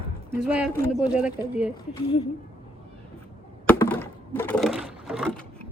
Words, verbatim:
मिसबा यार तुमने बहुत ज़्यादा कर दिया है।